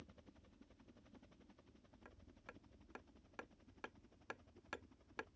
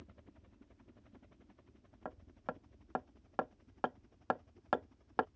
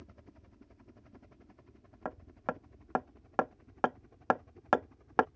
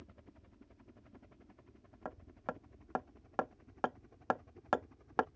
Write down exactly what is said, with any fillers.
(no speech)